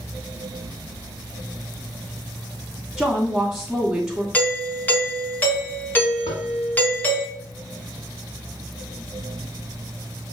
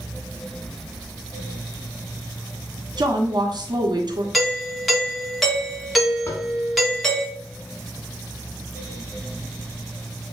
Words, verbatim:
John walked slowly toward...